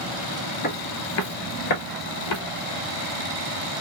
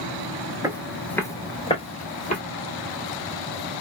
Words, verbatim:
(no speech)